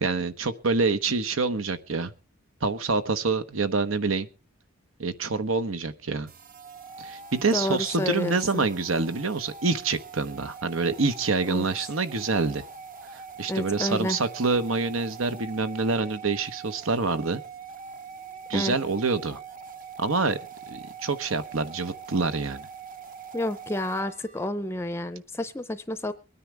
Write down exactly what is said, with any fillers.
Yani çok böyle içi şey olmayacak ya. Tavuk salatası ya da ne bileyim e, çorba olmayacak ya. Bir de Doğru soslu dürüm ne zaman söylüyorsun. güzeldi biliyor musun? İlk çıktığında. Hani böyle ilk Evet. yaygınlaştığında güzeldi. İşte Evet böyle öyle. sarımsaklı mayonezler bilmem neler hani değişik soslar vardı. Güzel Evet. oluyordu. Ama e, çok şey yaptılar, cıvıttılar yani. Yok ya artık olmuyor yani. Saçma saçma